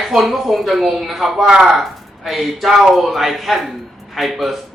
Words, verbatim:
คนก็คงจะงงนะครับว่าไอ้เจ้าไลแคนไฮเปอร์